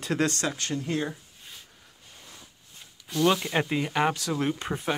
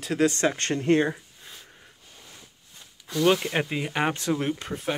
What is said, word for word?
to this section here. Look at the absolute perfection.